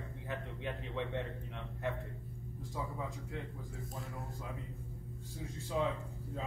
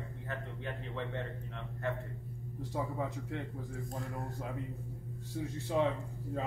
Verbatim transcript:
we had to we had to get way better. You know, have to. Let's talk about your pick. Was it one of those? I mean, as soon as you saw it, your